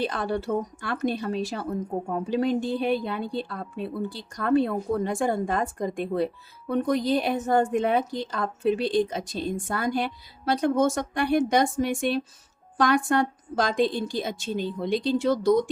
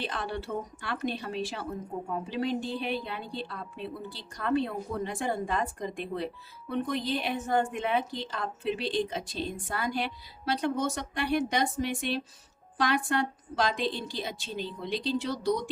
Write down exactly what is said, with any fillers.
की आदत हो, आपने हमेशा उनको कॉम्प्लीमेंट दी है, यानी कि आपने उनकी खामियों को नज़रअंदाज करते हुए उनको ये एहसास दिलाया कि आप फिर भी एक अच्छे इंसान हैं। मतलब हो सकता है दस में से पाँच सात बातें इनकी अच्छी नहीं हो, लेकिन जो दो